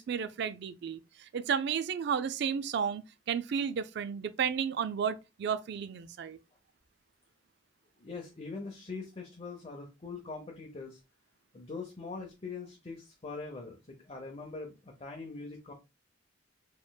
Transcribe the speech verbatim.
me reflect deeply. It's amazing how the same song can feel different depending on what you're feeling inside. Yes, even the street festivals are cool competitors. Those small experience sticks forever. It's like I remember a tiny music